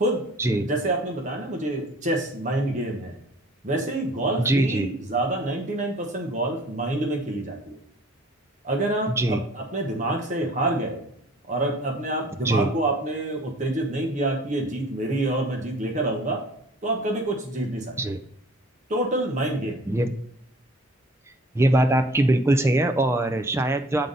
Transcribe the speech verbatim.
खुद जी। जैसे आपने बताया ना मुझे चेस माइंड गेम है, वैसे ही गोल्फ जी, भी जी। ज़्यादा ninety nine percent golf mind में खेली जाती है। अगर आप जी। अप अपने दिमाग से हार गए और अ, अपने आप दिमाग जी। को आपने उत्तेजित नहीं किया कि ये जीत मेरी है और मैं जीत लेकर आऊँगा, तो आप कभी कुछ जीत नहीं सकते। जी। Total mind game. ये ये बात आपकी बिल्कुल सही है और शायद जो आप